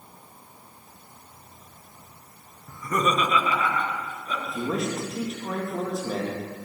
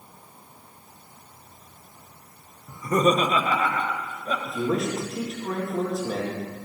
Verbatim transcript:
If you wish to teach or influence men,